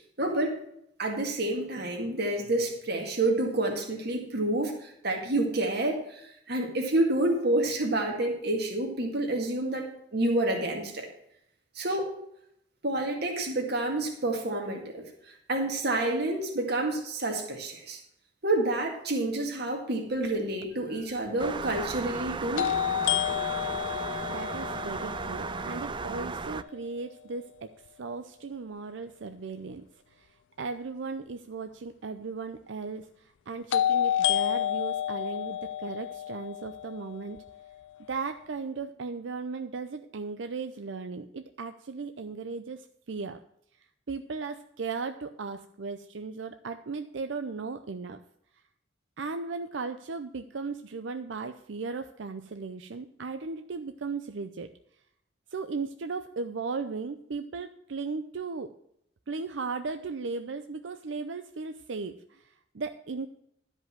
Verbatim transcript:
No, but at the same time, there's this pressure to constantly prove that you care. And if you don't post about an issue, people assume that you are against it. So politics becomes performative and silence becomes suspicious. Now that changes how people relate to each other culturally too. That is very true, and it also creates this exhausting moral surveillance. Everyone is watching everyone else and checking if their views align with the correct stance of the moment. That kind of environment doesn't encourage learning, it actually encourages fear. People are scared to ask questions or admit they don't know enough. And when culture becomes driven by fear of cancellation, identity becomes rigid. So instead of evolving, people cling to cling harder to labels because labels feel safe. The